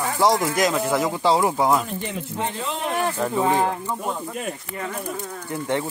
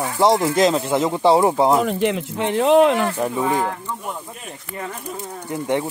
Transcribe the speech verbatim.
Lâu tuần chơi mà chỉ xài vô cái tàu luôn bảo à. Lâu tuần chơi mà chỉ phải đó. Cái lúa đi. Trên tế